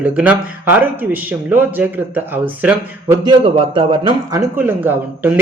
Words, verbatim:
ఆరోగ్య విషయంలో జాగ్రత్త అవసరం. ఉద్యోగ వాతావరణం అనుకూలంగా ఉంటుంది.